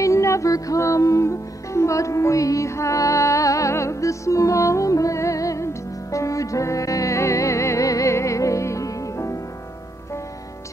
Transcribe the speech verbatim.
Never come, but we have this moment today.